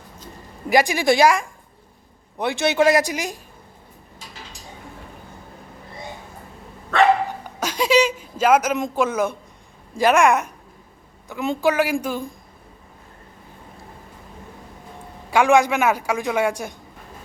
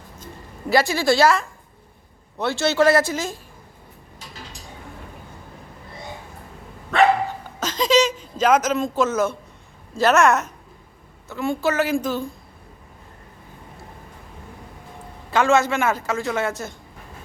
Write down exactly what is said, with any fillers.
গেছিলি তো, যা হইচই করে গেছিলি। যারা তোর মুখ করলো, যারা তোকে মুখ করলো, কিন্তু কালু আসবে না আর, কালু চলে গেছে।